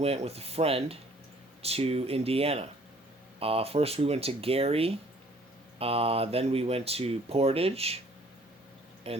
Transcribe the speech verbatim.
went with a friend to Indiana. Uh, first we went to Gary, uh, then we went to Portage, and